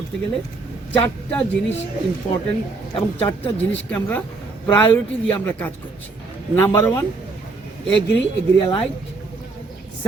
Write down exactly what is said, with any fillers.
করতে গেলে চারটা জিনিস ইম্পর্টেন্ট এবং চারটা জিনিসকে আমরা প্রায়োরিটি দিয়ে আমরা কাজ করছি। Number one, agri এগ্রিয়ালাইট,